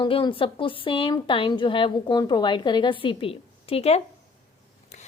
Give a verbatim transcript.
होंगे उन सबको सेम टाइम जो है वो कौन प्रोवाइड करेगा, सीपीयू। ठीक है,